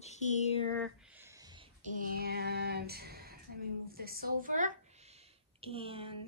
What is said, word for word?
here. And let me move this over. And